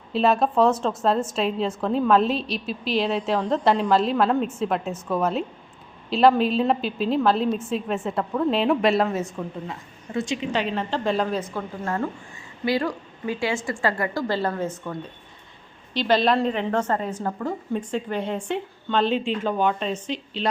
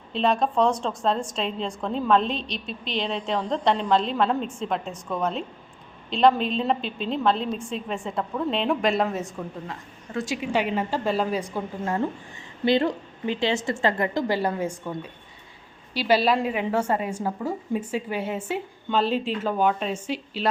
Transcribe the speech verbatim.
ఇలాగ ఫస్ట్ ఒకసారి స్ట్రెయిన్ చేసుకొని మళ్ళీ ఈ పిప్పి ఏదైతే ఉందో దాన్ని మళ్ళీ మనం మిక్సీ పట్టేసుకోవాలి. ఇలా మిగిలిన పిప్పిని మళ్ళీ మిక్సీకి వేసేటప్పుడు నేను బెల్లం వేసుకుంటున్నా. రుచికి తగినంత బెల్లం వేసుకుంటున్నాను. మీరు మీ టేస్ట్కి తగ్గట్టు బెల్లం వేసుకోండి. ఈ బెల్లాన్ని రెండోసారి వేసినప్పుడు మిక్సీకి వేసేసి మళ్ళీ దీంట్లో వాటర్ వేసి ఇలా